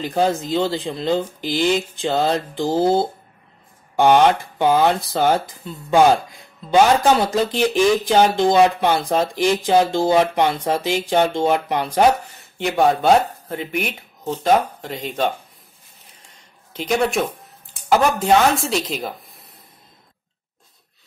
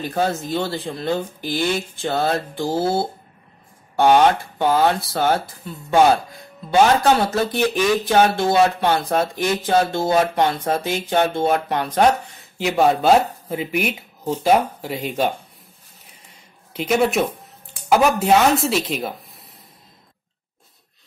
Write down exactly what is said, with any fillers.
लिखा जीरो दशमलव एक चार दो आठ पांच सात बार। बार का मतलब कि ये एक चार दो आठ पांच सात, एक चार दो आठ पांच सात, एक चार दो आठ पांच सात, ये बार बार रिपीट होता रहेगा। ठीक है बच्चों, अब आप ध्यान से देखिएगा।